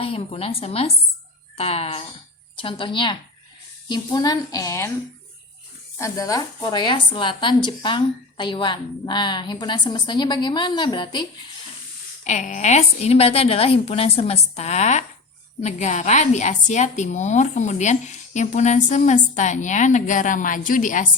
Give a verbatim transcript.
himpunan semesta. Contohnya, himpunan N adalah Korea Selatan, Jepang, Taiwan. Nah, himpunan semestanya bagaimana? Berarti S ini berarti adalah himpunan semesta negara di Asia Timur, kemudian himpunan semestanya negara maju di Asia